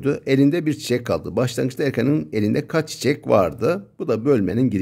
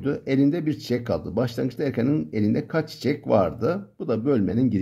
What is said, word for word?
Elinde bir çiçek kaldı. Başlangıçta Erkan'ın elinde kaç çiçek vardı? Bu da bölmenin